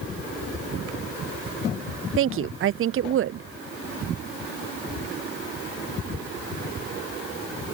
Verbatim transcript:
Thank you. I think it would.